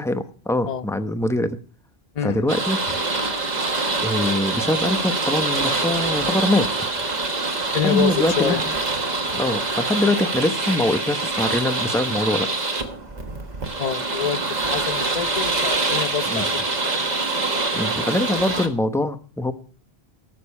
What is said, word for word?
حلو اه اه. مع المدير ده. امم. فدلوقتي إيه بسبب ألفا طبعا المشروع يعتبر مات. الدنيا فالمهم باظت دلوقتي إن شوية. إحنا اه فلحد دلوقتي إحنا لسه ما وقفناش علينا بسبب الموضوع ده. اه، اللي هو انتوا حصل مشاكل فالدنيا باظت مم. عليكم. مم. فنرجع برضه للموضوع وهو